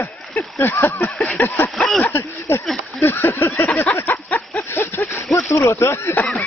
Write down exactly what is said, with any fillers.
What turut, ha?